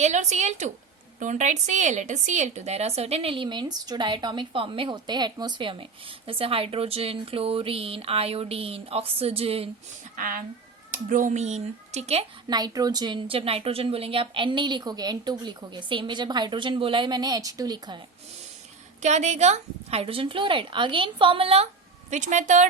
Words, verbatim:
Cl or C L two? Don't write Cl, it is C L two. There are certain elements जो diatomic form में होते हैं atmosphere में, जैसे hydrogen, chlorine, iodine, oxygen and bromine, ठीक है, nitrogen. जब नाइट्रोजन बोलेंगे आप N नहीं लिखोगे, N टू लिखोगे. सेम में जब हाइड्रोजन बोला है मैंने H टू लिखा है. क्या देगा? Hydrogen chloride. Again formula, which method?